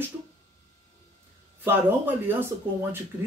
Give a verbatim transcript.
Farão uma aliança com o anticristo.